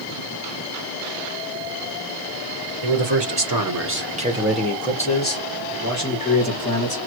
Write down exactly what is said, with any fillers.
They were the first astronomers, calculating eclipses, watching the periods of planets,